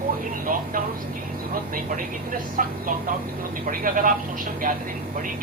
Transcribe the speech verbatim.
वो in lockdown की जरूरत नहीं पड़ेगी, इतने सख्त लॉकडाउन की जरूरत नहीं पड़ेगी। अगर आप सोशल गैदरिंग बड़ी